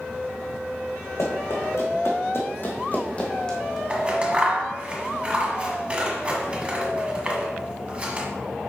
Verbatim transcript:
(no speech)